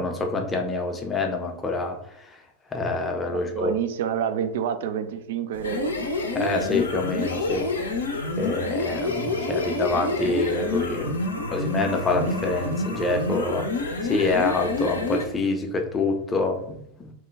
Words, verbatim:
non so quanti anni ha Osimhen, ma ancora eh, veloce. Giovanissimo, avrà ventiquattro venticinque. Eh sì, più o meno, sì. E, cioè, lì davanti lui, Osimhen fa la differenza. Dzeko sì, è alto, ha un po' il fisico e tutto,